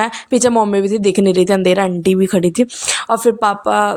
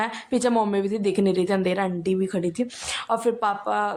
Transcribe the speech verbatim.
पीछे मम्मी भी थी, दिख नहीं रही थी, अंधेरा, आंटी भी खड़ी थी। और फिर पापा